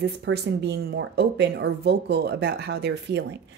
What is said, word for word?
this person being more open or vocal about how they're feeling.